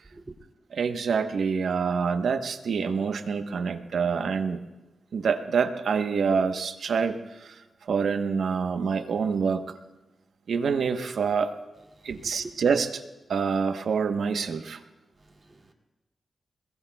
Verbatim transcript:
Exactly. Uh, that's the emotional connect, uh, and that that I uh, strive for in uh, my own work, even if uh, it's just uh, for myself.